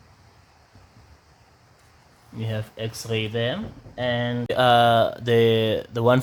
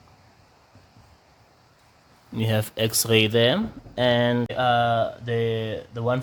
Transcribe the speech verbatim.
We have X-ray there, and uh, the the one